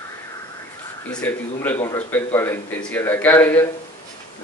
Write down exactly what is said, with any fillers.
Incertidumbre con respecto a la intensidad de la carga,